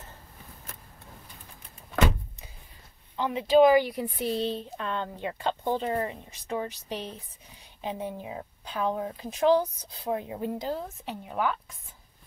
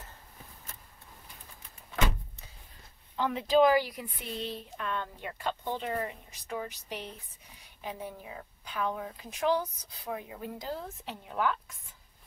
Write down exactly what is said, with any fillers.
On the door, you can see um, your cup holder and your storage space, and then your power controls for your windows and your locks.